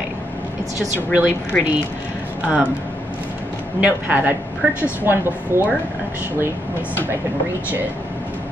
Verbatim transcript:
It's just a really pretty um, notepad. I purchased one before, actually. Let me see if I can reach it.